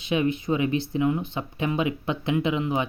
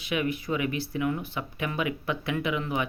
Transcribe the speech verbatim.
ವಿಶ್ವ ರೇಬಿಸ್ ದಿನವನ್ನು ಸೆಪ್ಟೆಂಬರ್ ಇಪ್ಪತ್ತೆಂಟರಂದು